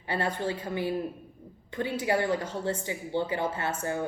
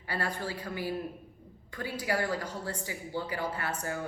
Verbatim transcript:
and that's really coming, putting together like a holistic look at El Paso